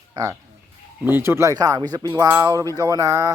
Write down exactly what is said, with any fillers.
อ่ะมีชุดไล่ข้างมีสปริงวาล์วสปริงกาวนา